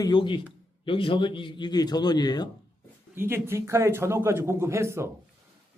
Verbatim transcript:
여기 여기 전원 이게 전원이에요. 이게 디카의 전원까지 공급했어.